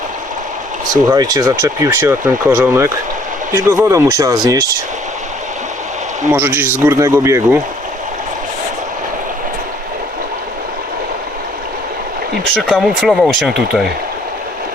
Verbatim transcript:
Słuchajcie, zaczepił się o ten korzonek. Gdzieś go woda musiała znieść. Może gdzieś z górnego biegu. I przykamuflował się tutaj.